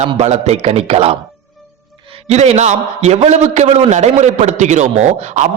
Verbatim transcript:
நம் பலத்தை கணிக்கலாம். இதை நாம் எவ்வளவுக்கு எவ்வளவு நடைமுறைப்படுத்துகிறோமோ